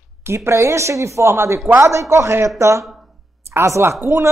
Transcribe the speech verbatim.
que preenchem de forma adequada e correta as lacunas